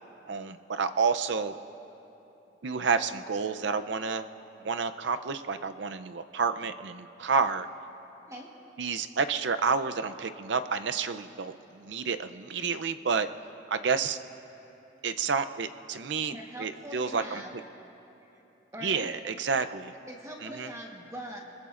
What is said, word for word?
Um, but I also do have some goals that I wanna wanna accomplish. Like I want a new apartment and a new car. These extra hours that I'm picking up, I necessarily don't need it immediately, but I guess it sound it to me, it feels like I'm pick Yeah, exactly. Mhm.